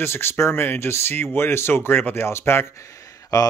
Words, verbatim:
just experiment and just see what is so great about the Alice pack. Uh,